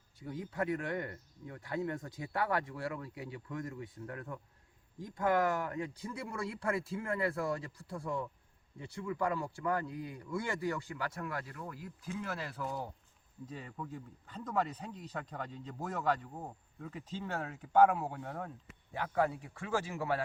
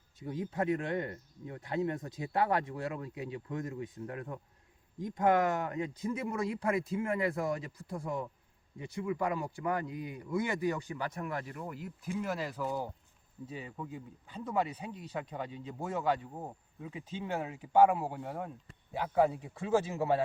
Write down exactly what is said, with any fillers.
지금 이파리를 다니면서 제 따가지고 여러분께 이제 보여드리고 있습니다. 그래서 이파, 진딧물은 이파리 뒷면에서 이제 붙어서 이제 즙을 빨아먹지만 이 응애도 역시 마찬가지로 이 뒷면에서 이제 거기 한두 마리 생기기 시작해가지고 이제 모여가지고 이렇게 뒷면을 이렇게 빨아먹으면은 약간 이렇게 긁어진 것만